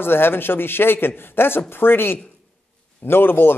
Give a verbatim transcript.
of the heavens shall be shaken. That's a pretty notable event.